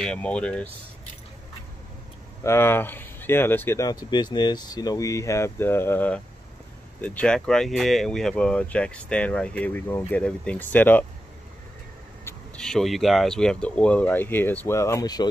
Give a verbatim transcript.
and motors. Uh, yeah, let's get down to business. You know, we have the uh, the jack right here, and we have a jack stand right here. We're gonna get everything set up to show you guys. We have the oil right here as well. I'm gonna show you.